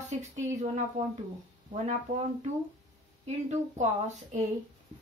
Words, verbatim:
sixty is one upon two. one upon two into cos A